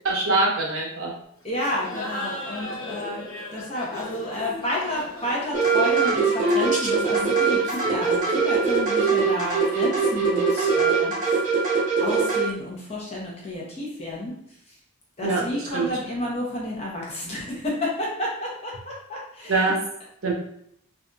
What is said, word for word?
Verschlafen einfach. Ja, genau. Und äh, deshalb, also äh, weiter, weiter träumen ist vergrenzen. Das ist wirklich Kita. Also Kita können wir da grenzenlos äh, aussehen und vorstellen und kreativ werden. Das ja, Wie kommt dann immer nur von den Erwachsenen. Das stimmt.